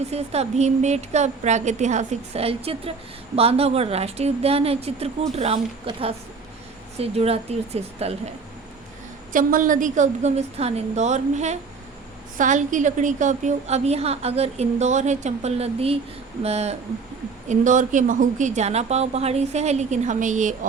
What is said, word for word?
विशेषता भीमबेटका प्रागैतिहासिक शैलचित्र, बांधवगढ़ राष्ट्रीय उद्यान है, चित्रकूट राम कथा से जुड़ा तीर्थ स्थल है। चंबल नदी का उद्गम स्थान इंदौर में है। साल की लकड़ी का उपयोग, अब यहाँ अगर इंदौर है, चंबल नदी इंदौर के महू की जाना पाव पहाड़ी से है, लेकिन हमें ये